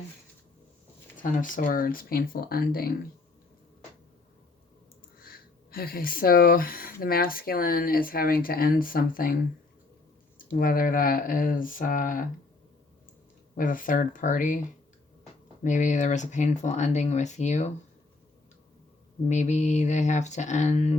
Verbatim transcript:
Ten of Swords, painful ending. Okay, so the masculine is having to end something, whether that is uh, with a third party. Maybe there was a painful ending with you. Maybe they have to end